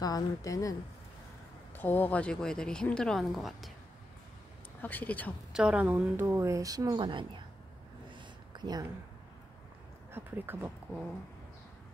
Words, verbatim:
비가 안 올 때는 더워가지고 애들이 힘들어하는 것 같아요. 확실히 적절한 온도에 심은 건 아니야. 그냥 파프리카 먹고